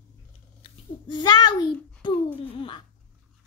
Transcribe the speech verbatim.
Zowie, boom.